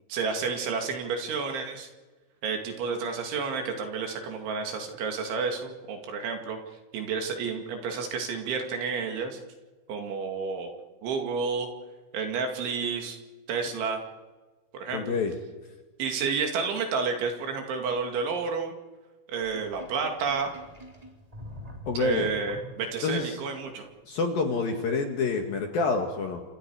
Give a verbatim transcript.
se hacen, se le hacen inversiones, eh, tipos de transacciones que también le sacamos ganancias gracias a eso, como por ejemplo invierte, in- empresas que se invierten en ellas, como Google, eh, Netflix, Tesla, por Ok. ejemplo. Y si están los metales, que es por ejemplo el valor del oro, eh, la plata, Ok. eh, B T C, Entonces, Bitcoin, mucho. son como diferentes mercados, ¿o no?